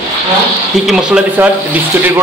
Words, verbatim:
কি কি মশলা দিছো আর বিস্কুটের